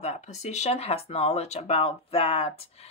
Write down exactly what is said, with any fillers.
that position has knowledge about that